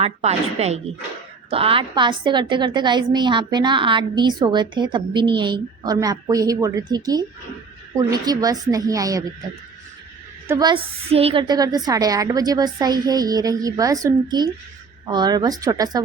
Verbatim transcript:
आठ पाँच पे आएगी। तो आठ पाँच से करते करते गाइज़ में यहाँ पे ना आठ बीस हो गए थे, तब भी नहीं आई। और मैं आपको यही बोल रही थी कि पूर्वी की बस नहीं आई अभी तक। तो बस यही करते करते साढ़े आठ बजे बस आई है। ये रही बस उनकी, और बस छोटा सा